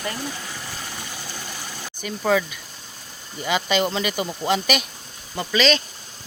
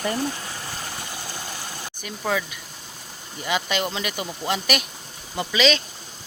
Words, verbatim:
Time. Simpered. Di atay wa man dito makuante. Maple.